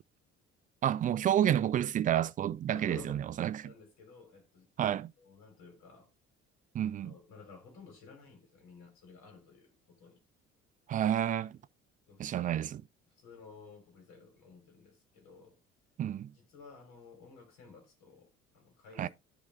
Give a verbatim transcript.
あ、もう兵庫県の国立って言ったらあそこだけですよね、おそらく。なんですけど、えっと、はい。なんというか、うんうん。まあ、だからほとんど知らないんですよね、みんなそれがあるということに。へえ、知らないです。普通の国立大学だと思ってるんですけど、うん。実はあの音楽選抜とあの海、はい。